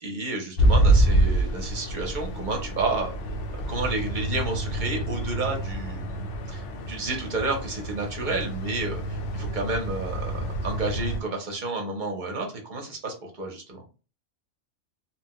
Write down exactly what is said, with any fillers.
Et justement dans ces dans ces situations, comment tu vas comment les les liens vont se créer au-delà du tu disais tout à l'heure que c'était naturel, mais heu, il faut quand même, heu, engager une conversation à un moment ou à un autre et comment ça se passe pour toi justement?